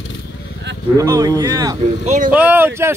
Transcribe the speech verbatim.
Oh, yeah. Oh, just